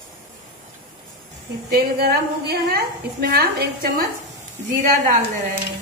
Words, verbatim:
तेल गरम हो गया है, इसमें हम एक चम्मच जीरा डाल दे रहे हैं।